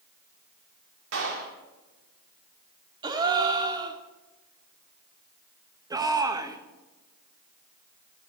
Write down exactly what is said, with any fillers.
Die!